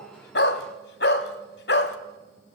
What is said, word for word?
(no speech)